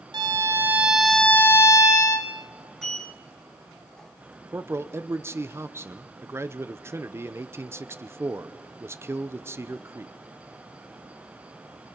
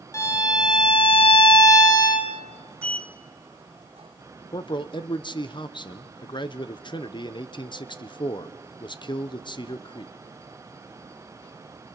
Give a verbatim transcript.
Corporal Edward C. Hobson, a graduate of Trinity in eighteen sixty-four, was killed at Cedar Creek.